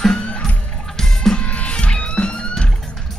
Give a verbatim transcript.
(no speech)